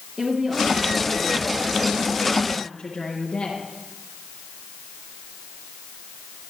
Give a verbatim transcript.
It was the only thing after during the day.